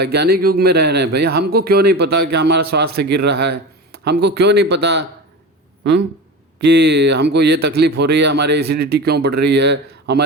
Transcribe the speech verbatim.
वैज्ञानिक युग में रह रहे हैं भैया, हमको क्यों नहीं पता कि हमारा स्वास्थ्य गिर रहा है, हमको क्यों नहीं पता हुँ? कि हमको ये तकलीफ़ हो रही है, हमारी एसिडिटी क्यों बढ़ रही है, हमारे